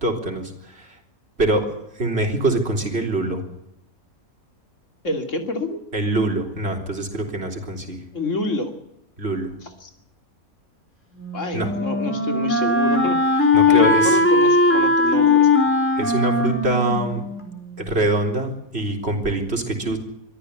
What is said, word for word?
autóctonos. Pero en México se consigue el lulo. ¿El qué, perdón? El lulo. No, entonces creo que no se consigue. El lulo. Lulo. Ay, no, no, no estoy muy seguro. No, no creo que es. Con otro nombre. Es una fruta redonda y con pelitos que, chu